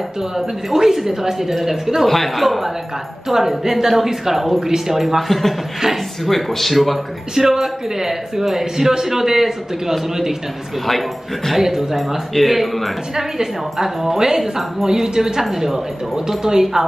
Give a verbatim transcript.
えっと、オフィスで撮らせていただいたんですけど、はいはい、今日はなんかとあるレンタルオフィスからお送りしております。はい、すごいこう白バッグで白バッグですごい白白でちょっと今日は揃えてきたんですけど、はい、ありがとうございます。でちなみにですね、あの親伊豆さんも ユーチューブ チャンネルを、えっと、おとといあ